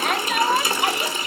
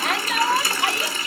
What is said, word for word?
(no speech)